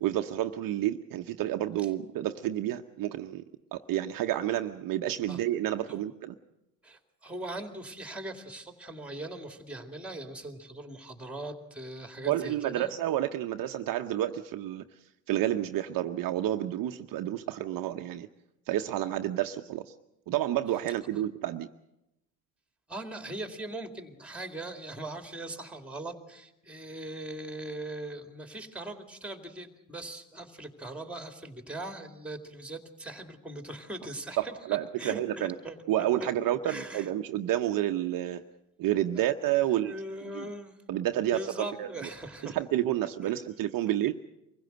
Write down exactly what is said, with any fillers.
ويفضل سهران طول الليل. يعني في طريقه برضو تقدر تفيدني بيها؟ ممكن يعني حاجه اعملها ما يبقاش اه متضايق ان انا بطلب منه كده. هو عنده في حاجة في الصبح معينة المفروض يعملها، يعني مثلا حضور محاضرات، آه، هو حاجات زي كده. المدرسه، ولكن المدرسه انت عارف دلوقتي في ال- في الغالب مش بيحضروا، بيعوضوها بالدروس، وبتبقى دروس اخر النهار يعني، فيصحى على ميعاد الدرس وخلاص. وطبعا برضو احيانا في دروس بتعدي. اه لا، هي في ممكن حاجة يعني ما اعرفش هي صح ولا غلط. إيه، مفيش كهرباء تشتغل بالليل، بس قفل الكهرباء، قفل بتاع التلفزيونات تتسحب، الكمبيوترات بتتسحب. صح، لا الفكره هايله فعلا. هو اول حاجه الراوتر هيبقى مش قدامه غير ال غير الداتا وال. آه، طب الداتا دي هتصرف فيها بالظبط. ازاي؟ نسحب التليفون نفسه، يبقى نسحب التليفون بالليل